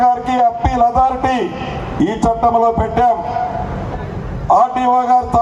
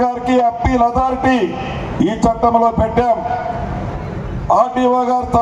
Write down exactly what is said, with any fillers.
గారికి appeal authority ఈ చట్టంలో పెట్టాం. ఆర్టీఓ గారు